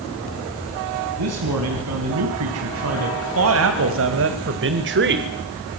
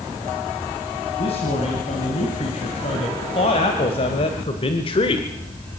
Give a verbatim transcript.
This morning I found a new creature trying to claw apples out of that forbidden tree.